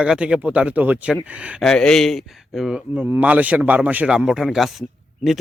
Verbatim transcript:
জায়গা থেকে প্রতারিত হচ্ছেন এই মালয়েশিয়ান বারো মাসের রামবুটান গাছ